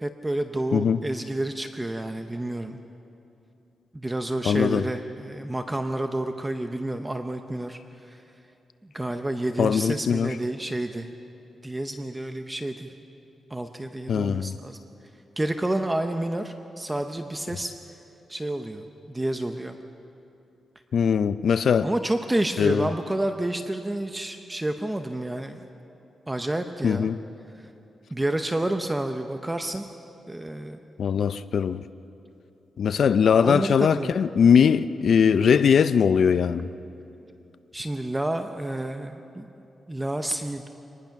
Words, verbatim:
Hep böyle Hı doğu hı. ezgileri çıkıyor yani bilmiyorum. Biraz o Anladım. şeylere, e, makamlara doğru kayıyor. Bilmiyorum armonik minör. Galiba yedinci Harmonik ses mi ne minör. de şeydi. Diyez miydi öyle bir şeydi. Altı ya da yedi Ha. olması lazım. Geri kalanı aynı minör. Sadece bir ses şey oluyor. Diyez oluyor. Hmm. Mesela Ama çok değiştiriyor. e, Ben bu kadar değiştirdiğini hiç şey yapamadım yani. Acayipti hı ya. hı. Bir ara çalarım, sana da bir bakarsın. Ee, Vallahi süper olur. Mesela la'dan Onları takılıyorum. çalarken mi e, re diyez mi oluyor yani? Şimdi la, e, la, si,